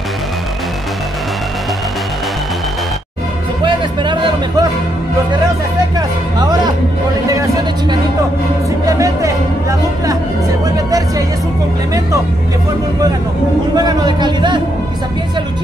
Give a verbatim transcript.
Se pueden esperar de lo mejor. Los guerreros aztecas, ahora con la integración de Chicanito, simplemente la dupla se vuelve tercia y es un complemento que fue un muégano, un muégano de calidad y sapiencia luchista.